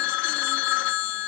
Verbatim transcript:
(no speech)